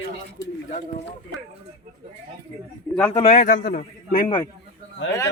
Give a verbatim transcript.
জাল তোলো, জাল তোলো নাইম ভাই।